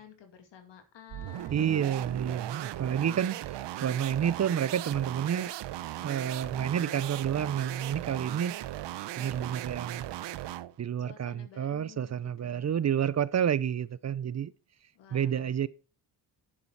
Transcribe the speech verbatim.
kebersamaan. Iya, iya. Apalagi kan selama ini tuh mereka teman-temannya eh, mainnya di kantor doang. Nah, ini kali ini benar-benar yang di luar Suasana kantor, baru. suasana baru, di luar kota lagi gitu kan. Jadi Wah, beda aja.